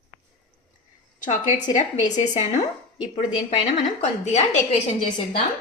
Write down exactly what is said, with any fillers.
Chocolate syrup వేసేసాను. ఇప్పుడు దీనిపైన మనం కొద్దిగా డెకరేషన్ చేసేద్దాం.